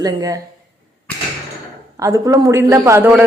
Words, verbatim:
இல்லைங்க அதுக்குள்ளே முடிந்தால் இப்போ அதோட